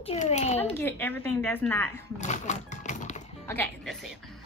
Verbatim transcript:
Let me get everything that's not makeup. Okay, that's it.